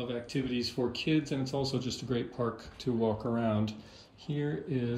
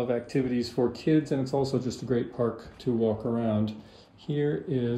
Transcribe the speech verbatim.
of activities for kids, and it's also just a great park to walk around. Here is